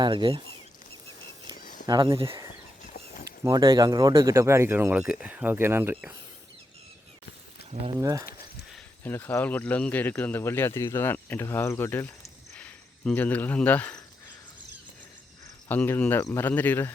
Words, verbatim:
இருக்குது. நடந்துட்டு மோட்டோவுக்கு அங்கே ரோட்டுக்கிட்ட போய் அடிக்கிறேன் உங்களுக்கு. ஓகே, நன்றி. பாருங்க, என் காவல்கோட்டில் எங்கே இருக்குது அந்த வெள்ளையாத்திரிக்கிட்ட தான் என் காவல்கோட்டில். இங்கே வந்துக்கிறேன். இந்த அங்கே இந்த மறந்துருக்கிற